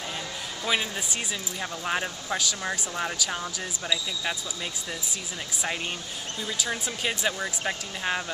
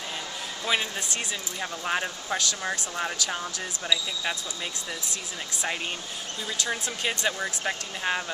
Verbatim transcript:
And going into the season, we have a lot of question marks, a lot of challenges, but I think that's what makes the season exciting. We returned some kids that we're expecting to have